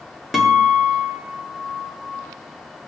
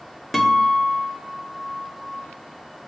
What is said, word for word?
(no speech)